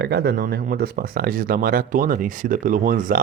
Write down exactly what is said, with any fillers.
Pegada não, né? Uma das passagens da maratona vencida pelo Juan Zapata.